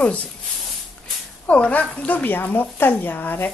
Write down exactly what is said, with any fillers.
così. Ora dobbiamo tagliare.